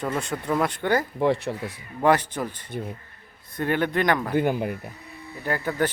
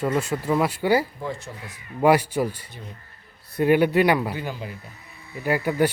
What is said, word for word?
ষোলো সতেরো মাস করে বয়স চলতেছে বয়স চলছে জি ভাই। সিরিয়ালের দুই নাম্বার দুই নাম্বার এটা এটা একটা